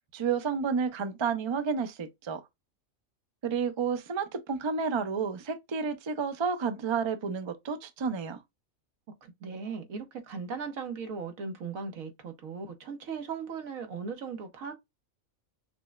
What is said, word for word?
주요 성분을 간단히 확인할 수 있죠. 그리고 스마트폰 카메라로 색띠를 찍어서 관찰해 보는 것도 추천해요. 어, 근데 이렇게 간단한 장비로 얻은 분광 데이터도 천체의 성분을 어느 정도 파악해요?